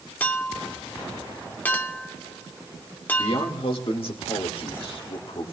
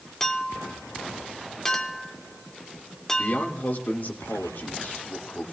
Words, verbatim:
The young husband's apologies were profuse.